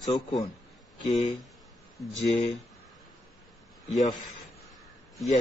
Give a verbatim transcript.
So कोण K J F